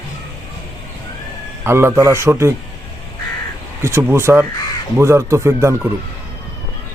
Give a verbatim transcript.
আল্লাহ তাআলা সঠিক কিছু বুঝার বোঝার তৌফিক দান করুক।